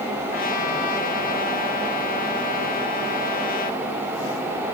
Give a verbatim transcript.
(no speech)